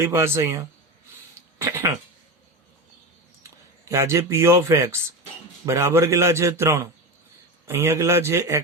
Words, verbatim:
પાસે અહીંયા કે આજે પી ઓફ એક્સ બરાબર કેટલા છે ત્રણ, અહીંયા કેટલા છે